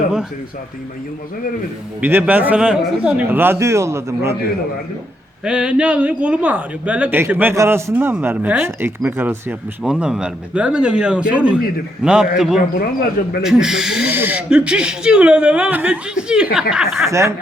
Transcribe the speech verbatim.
Bu. Senin saatini ben Yılmaz'a veremedim. Bir de ben sana radyo yolladım. Radyoyu da verdim. Ee, ne yapayım? Kolum ağrıyor. Bellek ekmek baba. Arasından mı vermedin? He? Ekmek arası yapmıştım. Ondan mı vermedin? Vermedim ya. Kendim yedim. Ne yaptı bu? Ben buna mı vereceğim? Bellek ekmek bulmuşum. Ne kişi ulan adam? Ne kişi? Sen